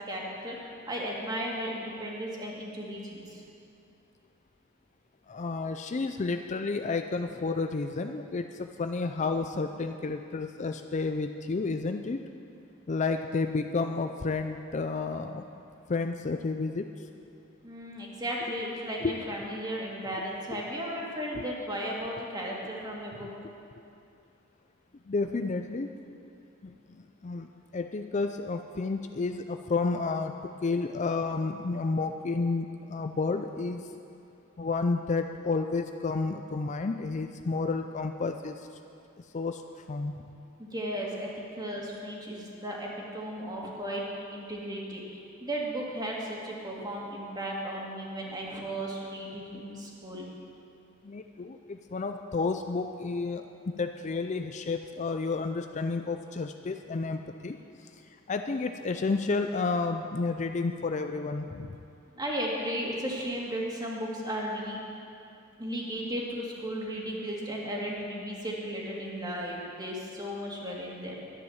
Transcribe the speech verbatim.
character. I admire her independence and intelligence. Uh, she is literally icon for a reason. It's funny how certain characters uh, stay with you, isn't it? Like they become a friend, uh, friends revisits. Hmm, exactly, it's like a familiar imbalance. Have you ever felt that way about a character from a book? Definitely. Atticus uh, Finch is uh, from uh, To Kill um, a Mockingbird is one that always come to mind. His moral compass is so strong. Yes, Atticus Finch is the epitome of quiet integrity. That book had such a profound impact on me when I first read it in school. Me too. It's one of those books that really shapes uh, your understanding of justice and empathy. I think it's essential uh, reading for everyone. I agree, it's a shame when some books are re- relegated to school reading list and aren't revisited later in life. There's so much value in them.